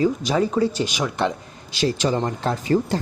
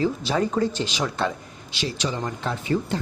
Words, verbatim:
জারি করেছে সরকার। সেই চলমান কারফিউ